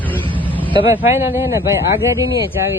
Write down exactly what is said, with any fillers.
તો ભાઈ ફાઇનલ છે ને ભાઈ આ ગાડીની ચાવી